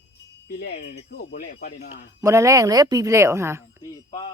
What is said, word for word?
ปีแรกนี่คือบ่แรกปานนี้เนาะบ่ได้แรงเลยปีแล้วค่ะปีป้า